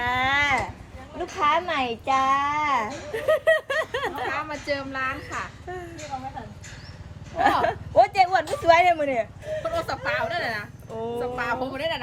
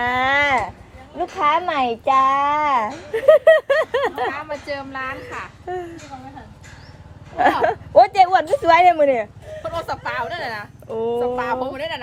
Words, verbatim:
ลูกค้าใหม่จ้าลูกค้ามาเจิมร้านค่ะโอ้โหเจ๊อ้วนสวยเลยมือเนี่ยคนโอสปาวได้เลยนะสปาวผมได้เลยนะ